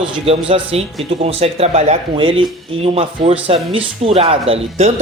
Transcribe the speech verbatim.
digamos assim, que tu consegue trabalhar com ele em uma força misturada ali, tanto